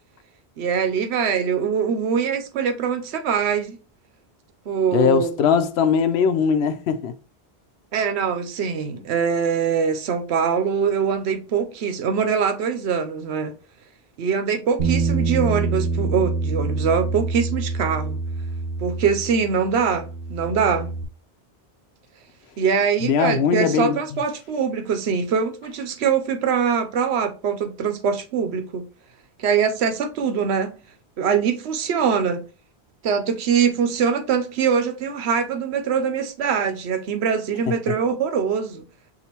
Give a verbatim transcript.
E é ali, velho, o, o ruim é escolher pra onde você vai. É, os O, trânsitos também é meio ruim, né? é, não, sim. é, São Paulo eu andei pouquíssimo. Eu morei lá dois anos, né? E andei pouquíssimo de ônibus, por- ou de ônibus, ó, pouquíssimo de carro. Porque assim, não dá, não dá. E aí, Bem velho, ruim, é né? só Bem... transporte público, assim. Foi um dos motivos que eu fui pra, pra lá, por conta do transporte público. Que aí acessa tudo, né? Ali funciona. Tanto que funciona, tanto que hoje eu tenho raiva do metrô da minha cidade. Aqui em Brasília o metrô é horroroso.